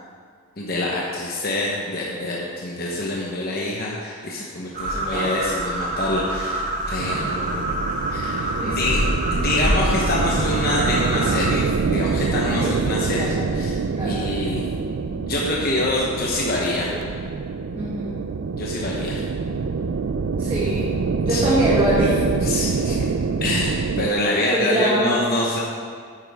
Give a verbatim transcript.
de la actrices de, de Tinder se le murió la hija y se convirtió en su ella decidió matarla. Eh, di, digamos que estamos en una, en una serie, digamos que estamos en una serie y yo creo que yo, yo sí varía. Uh-huh. Yo sí varía. Sí, yo también lo haría. Pero en la vida real no, no sé.